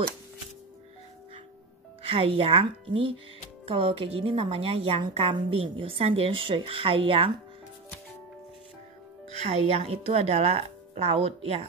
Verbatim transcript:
Haiyang, ini kalau kayak gini namanya yang kambing. Yo san dian shui haiyang. Haiyang itu adalah laut ya.